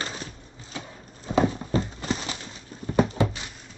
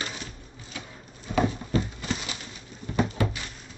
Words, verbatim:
(no speech)